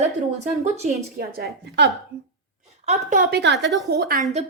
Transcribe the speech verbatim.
गलत रूल्स है उनको चेंज किया जाए। अब अब टॉपिक आता है द हो एंड द